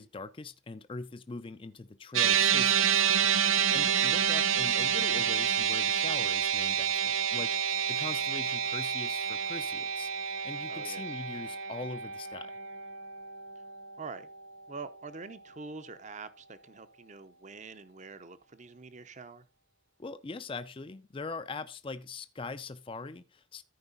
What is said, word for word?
darkest and Earth is moving into the trail of space. And look up and a little away from where the shower is named after, like the constellation Perseus for Perseids, and you can oh, see yeah. meteors all over the sky. All right. Well, are there any tools or apps that can help you know when and where to look for these meteor shower? Well, yes, actually. There are apps like Sky Safari,